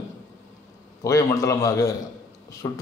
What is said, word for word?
புகை மண்டலமாக சுற்று